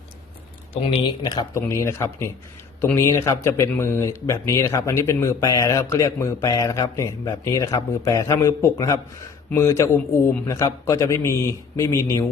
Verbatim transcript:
ตรงนี้นะครับตรงนี้นะครับนี่ตรงนี้นะครับจะเป็นมือแบบนี้นะครับอันนี้เป็นมือแปรนะครับก็เรียกมือแปรนะครับนี่แบบนี้นะครับมือแปรถ้ามือปลุกนะครับมือจะอุ้มๆนะครับก็จะไม่มีไม่มีนิ้ว